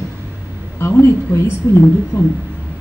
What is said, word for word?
A onaj tko je ispunjen duhom